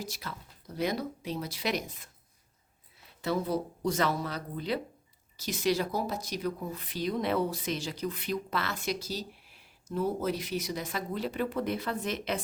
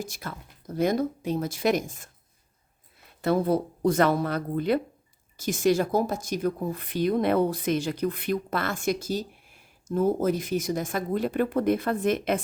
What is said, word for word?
vertical, tá vendo? Tem uma diferença. Então, vou usar uma agulha que seja compatível com o fio, né? Ou seja, que o fio passe aqui no orifício dessa agulha para eu poder fazer essa